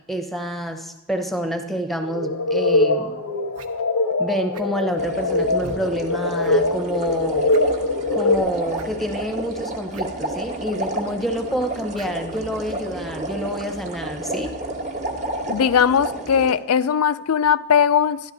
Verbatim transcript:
esas personas que, digamos, eh, ven como a la otra persona como emproblemada, como como que tiene muchos conflictos, ¿sí? Y dicen como yo lo puedo cambiar, yo lo voy a ayudar, yo lo voy a sanar, ¿sí? Digamos que eso más que un apego